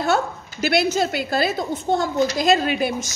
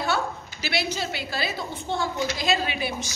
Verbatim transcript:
Debenture पे करे तो उसको हम बोलते हैं रिडेम्पशन।